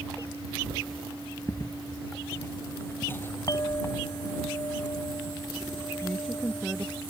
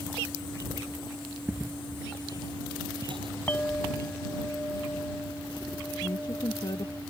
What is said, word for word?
Too conservative.